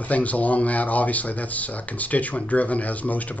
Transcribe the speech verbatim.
things along that. Obviously that's uh, constituent driven, as most of